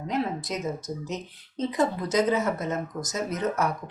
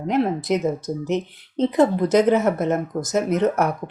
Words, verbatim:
మంచిదవుతుంది. ఇంకా బుధగ్రహ బలం కోసం మీరు ఆకు